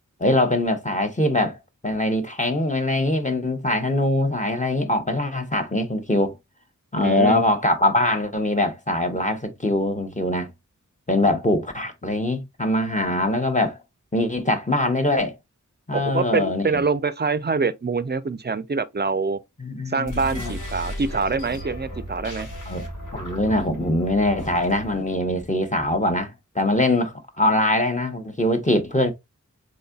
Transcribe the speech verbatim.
เฮ้ยเราเป็นแบบสายอาชีพแบบเป็นอะไรดีแท้งเป็นอะไรอย่างงี้เป็นสายธนูสายอะไรอย่างงี้ออกไปล่าสัตว์เงี้ยคุณคิวเอออืแล้วพอมกลับมาบ้านก็มีแบบสายไลฟ์สกิลคุณคิวนะเป็นแบบปลูกผักอะไรอย่างงี้ทำอาหารแล้วก็แบบมีจัดบ้านได้ด้วยเออผมว่าเป็นนี่เป็นอารมณ์คล้ายๆ Private Moon ใช่ไหมคุณแชมป์ที่แบบเราอืสร้างบ้านจีบม สาวจีบสาวได้ไหมเกมเนี้ยจีบสาวได้ไหมเออผมด้วยนะผมผมไม่แน่ใจนะมันมีมีซีสาวเปล่านะแต่มันเล่นออนไลน์ได้นะผมคิดว่าจีบเพื่อน